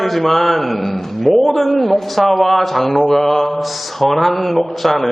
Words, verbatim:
하지만 모든 목사와 장로가 선한 목자는